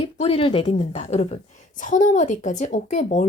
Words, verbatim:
뿌리를 내딛는다. 여러분 서너 마디까지 어, 꽤 멀